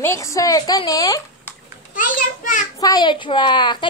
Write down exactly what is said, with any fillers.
Mixer ka ni? Fire truck. Fire truck.